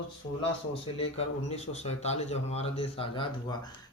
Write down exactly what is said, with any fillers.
सोलह सौ से लेकर उन्नीस सौ सैंतालीस जब हमारा देश आज़ाद हुआ,